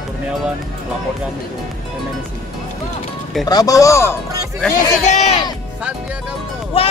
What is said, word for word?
Kurniawan melaporkan itu M N C. Prabowo Presiden. Sandiaga Uno.